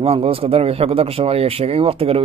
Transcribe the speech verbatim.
Maan qoyska dalka xogta ka Soomaaliya sheegay in waqtiga